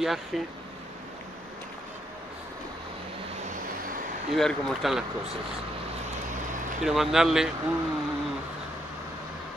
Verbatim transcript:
viaje y ver cómo están las cosas. Quiero mandarle un